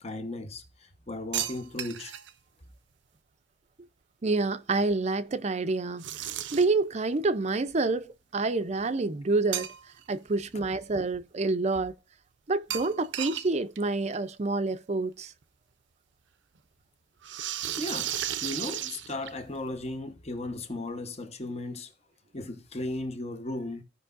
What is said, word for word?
kindness while walking through it. Yeah, I like that idea. Being kind to myself, I rarely do that. I push myself a lot, but don't appreciate my uh, small efforts. Yeah, you know, start acknowledging even the smallest achievements. If you cleaned your room,